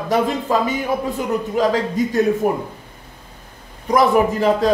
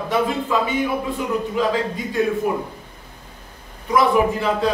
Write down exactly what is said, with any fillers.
Dans une famille, on peut se retrouver avec dix téléphones, trois ordinateurs.